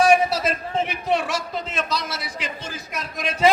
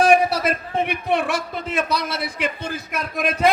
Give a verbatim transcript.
তাদের পবিত্র রক্ত দিয়ে বাংলাদেশকে পরিষ্কার করেছে।